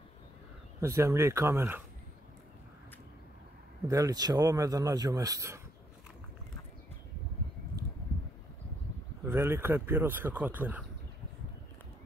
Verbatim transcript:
zemlje i kamena. Delit će ovome da nađu mesto. Velika je Pirotska kotlina.